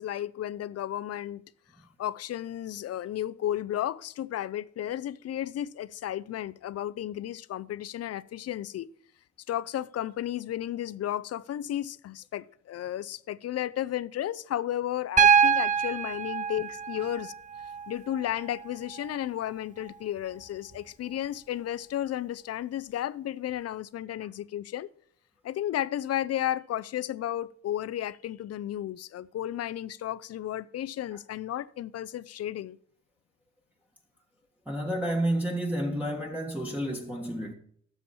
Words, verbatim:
like when the government auctions uh, new coal blocks to private players, it creates this excitement about increased competition and efficiency. Stocks of companies winning these blocks often sees spec, uh, speculative interest. However, I think actual mining takes years due to land acquisition and environmental clearances. Experienced investors understand this gap between announcement and execution. I think that is why they are cautious about overreacting to the news. Uh, coal mining stocks reward patience and not impulsive trading. Another dimension is employment and social responsibility.